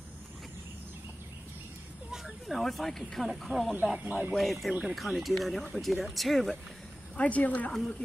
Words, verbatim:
You know, if I could kind of curl them back my way, if they were going to kind of do that, I would do that too. But ideally, I'm looking